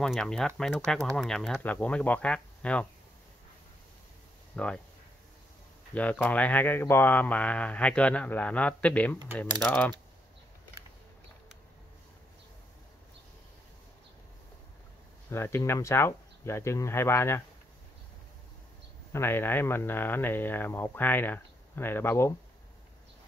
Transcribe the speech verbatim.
bằng nhầm gì hết, mấy nút khác cũng không bằng nhầm gì hết, là của mấy cái bo khác, thấy không? Rồi giờ còn lại hai cái, cái bo mà hai kênh á, là nó tiếp điểm thì mình đo ôm. Là chân năm sáu và chân hai ba nha. Cái này nãy mình cái này một hai nè, cái này là ba bốn.